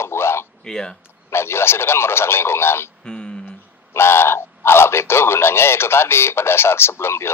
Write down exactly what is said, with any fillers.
buang. Iya. Nah jelas itu kan merusak lingkungan. Hmm. Nah alat itu gunanya itu tadi pada saat sebelum di